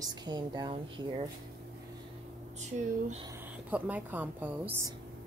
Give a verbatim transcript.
Just came down here to put my compost.